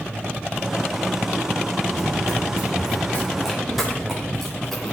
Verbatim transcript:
(no speech)